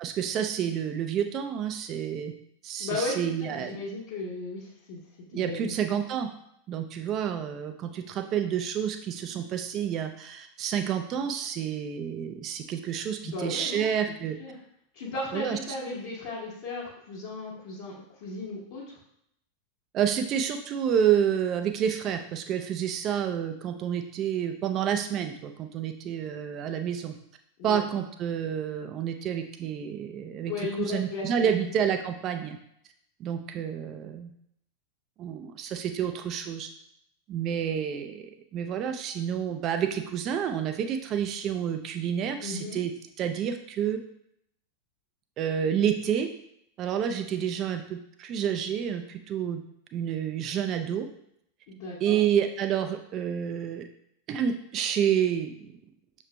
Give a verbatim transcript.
Parce que ça, c'est le le vieux temps, hein, c'est c'est Bah, ouais, c'est c'est il y ça, a j'imagine que oui, c'est il y a plus de c'était cinquante ans. Donc tu vois, heu, quand tu te rappelles de choses qui se sont passées il y a cinquante ans, c'est c'est quelque chose qui Bah, t'est ouais, cher, c'est que clair. Tu voilà, partageais ça c avec des frères et sœurs, cousins, cousin cousines ou autres? Heu, c'était surtout, heu, avec les frères parce qu'elle faisait ça, heu, quand on était pendant la semaine, quoi, quand on était, heu, à la maison. Pas D'accord. quand, heu, on était avec les avec les Ouais, le cousins. reste Les de la cousins, ils famille. habitaient à la campagne. Donc heu, on ça, c'était autre chose. Mais mais voilà, sinon, bah, avec les cousins, on avait des traditions, heu, culinaires. Mmh mh. C'était c'est-à-dire que heu, l'été, alors là, j'étais déjà un peu plus âgée, heu, plutôt une jeune ado D'accord. et alors, heu, chez